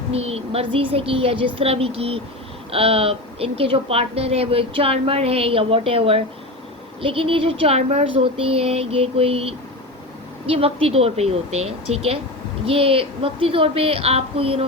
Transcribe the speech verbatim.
अपनी मर्ज़ी से की या जिस तरह भी की, आ, इनके जो पार्टनर है वो एक चार्मर है या व्हाटएवर, लेकिन ये जो चार्मर्स होते हैं ये कोई ये वक्ती तौर पे ही होते हैं, ठीक है। ये वक्ती तौर पे आपको यू नो